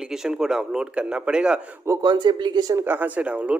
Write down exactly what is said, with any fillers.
Application को download करना पड़ेगा। वो कौन सी एप्लीकेशन कहाँ से डाउनलोड